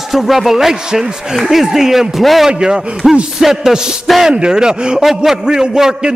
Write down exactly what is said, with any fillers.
to Revelations is the employer who set the standard of what real work in